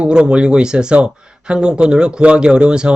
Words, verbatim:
으로 몰리고 있어서 항공권을 구하기 어려운 상황입니다.